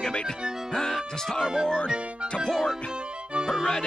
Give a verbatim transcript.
Give it. Uh, to starboard. To port. Ready.